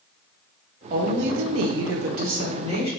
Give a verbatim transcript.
Only the need of a dissemination